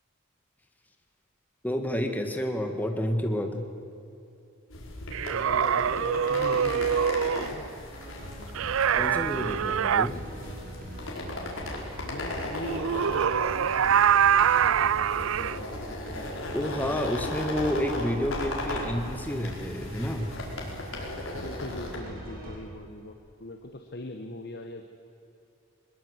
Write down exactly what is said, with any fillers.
तो भाई कैसे हो आप बहुत टाइम के बाद। कौन सा मूवी देख रहे थे भाई। ओ हाँ, उसमें वो एक वीडियो गेम के एनपीसी रहते हैं है ना। बिल्कुल बिल्कुल बिल्कुल वही वाली। मेरे को तो सही लगी मूवी यार ये।